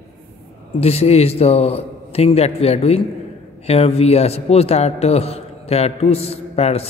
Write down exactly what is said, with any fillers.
this is the thing that we are doing here. We are suppose that uh, there are two pairs